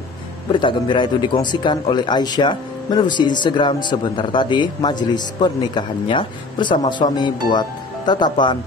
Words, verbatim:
Berita gembira itu dikongsikan oleh Aisyah menerusi Instagram sebentar tadi majelis pernikahannya bersama suami buat tatapan